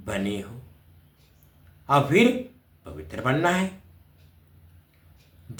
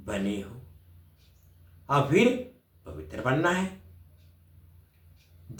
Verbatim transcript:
बने हो और फिर पवित्र बनना है।